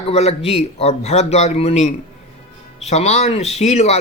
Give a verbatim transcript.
याज्ञवल्क्य जी और भरद्वाज मुनि समान शील वाले